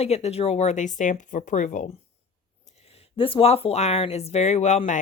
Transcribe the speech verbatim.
get the drill-worthy stamp of approval. This waffle iron is very well made.